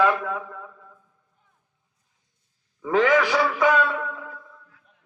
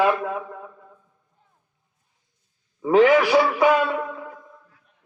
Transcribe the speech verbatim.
মেয়ে সন্তান